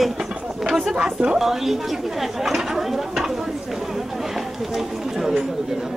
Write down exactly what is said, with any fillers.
벌써 봤어?